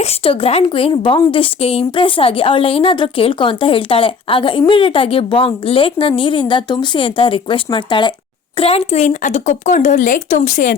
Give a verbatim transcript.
Next grand queen ಬಾಂಗ್ dish ಗೆ Impress ಆಗಿ ಅವಳ ಏನಾದ್ರೂ ಕೇಳ್ಕೊ ಅಂತ ಹೇಳ್ತಾಳೆ. ಆಗ ಇಮಿಡಿಯೇಟ್ ಆಗಿ ಬಾಂಗ್ ಲೇಕ್ ನ ನೀರಿಂದ ತುಂಬಿಸಿ ಅಂತ ರಿಕ್ವೆಸ್ಟ್ ಮಾಡ್ತಾಳೆ. ಗ್ರ್ಯಾಂಡ್ ಕ್ವೀನ್ ಅದಕ್ಕೆ ಒಪ್ಕೊಂಡು ಲೇಕ್ ತುಂಬಿಸಿ